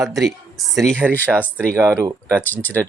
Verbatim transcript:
యాదాద్రి శ్రీహరి శాస్త్రి గారు రచించిన